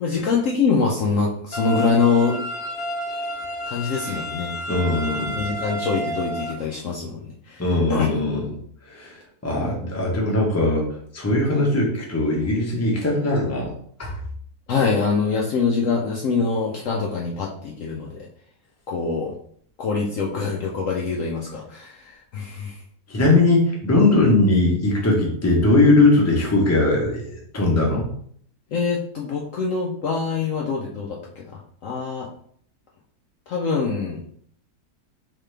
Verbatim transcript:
まあ、時間的にもまあそんな、そのぐらいの感じですよね。うん。にじかんちょいでドイツ行けたりしますもんね。うん。ああ、でもなんか、そういう話を聞くと、イギリスに行きたくなるな。はい、あの、休みの時間、休みの期間とかにパッて行けるので、こう、効率よく旅行ができると言いますか。ちなみに、ロンドンに行くときってどういうルートで飛行機が飛んだの？えーっと、僕の場合はどうで、どうだったっけな。あー、多分、